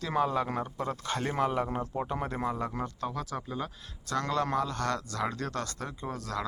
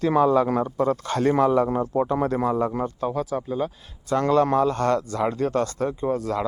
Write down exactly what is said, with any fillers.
वरती माल लागणार, परत खाली माल लागणार, पोटामध्ये माल लागणार, तेव्हाच आपल्याला चांगला माल हा झाड देत असतं किंवा झाड